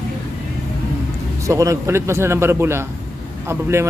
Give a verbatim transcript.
So kung nagpalit man sila ng barabula, ang problema